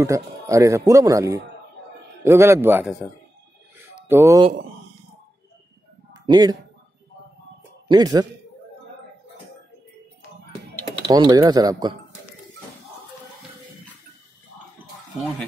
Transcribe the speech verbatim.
अरे सर पूरा बना लिए, ये तो गलत बात है सर। तो नीड नीड सर, फोन बज रहा है सर आपका। फोन है